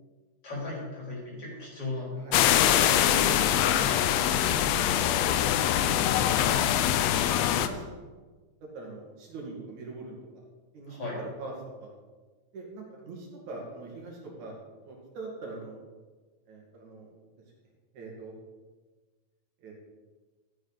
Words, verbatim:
高い高い結構貴重な。はいだったら、あの、シドニーとかメルボルンとか、で、西だっはい。たらパースとか、で、なんか西とか、あの、東とか、あと北だったら、あの、えっと、あの、なんでしたっけ、えっとえっと